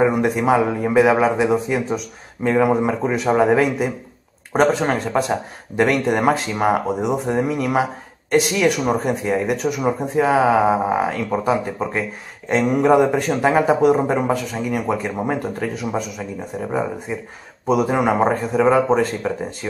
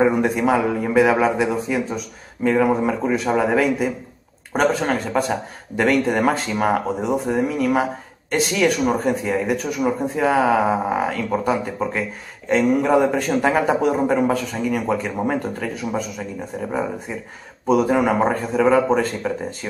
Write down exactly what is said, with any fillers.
en un decimal y en vez de hablar de doscientos miligramos de mercurio se habla de veinte, una persona que se pasa de veinte de máxima o de doce de mínima, es, sí es una urgencia, y de hecho es una urgencia importante, porque en un grado de presión tan alta puede romper un vaso sanguíneo en cualquier momento, entre ellos un vaso sanguíneo cerebral, es decir, puedo tener una hemorragia cerebral por esa hipertensión.